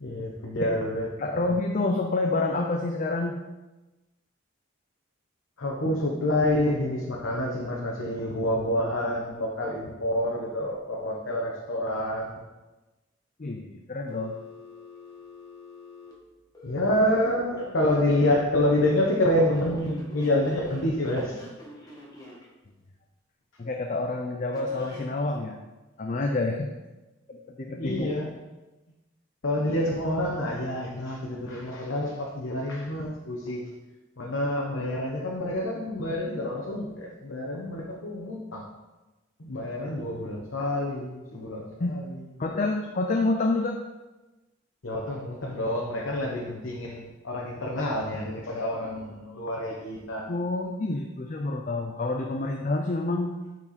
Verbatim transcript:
Iya, Eh, benar. Kak Robi tuh supply barang apa sih sekarang? Aku supply jenis makanan sih Mas, kasih buah-buahan lokal impor gitu ke hotel, restoran. Wih, keren dong. Ya, kalau dilihat, kalau didengar sih keren, ini jatuhnya pedih sih Mas. Kayak kata orang Jawa salah sinawang ya. Sama aja ya. Peti-peti. Iya, kalau dilihat semua orang nggak ya enak gitu gitu. Padahal pas dijalanin Mas, pusing. Mana bayarannya kan mereka kan bayarnya tidak langsung cash, bayarannya mereka tuh ngutang. Bayaran dua bulan sekali, sebulan sekali. Hotel, hotel ngutang juga. Ya utang utang dong, mereka kan lebih pentingin orang internalnya daripada orang luar kayak kita. Oh gitu, saya baru tahu. Kalau di pemerintahan sih memang